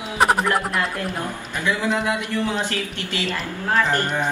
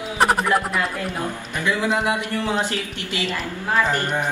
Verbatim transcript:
vlog natin, no? Tanggal muna natin yung mga safety tape. Ayan, mga tape.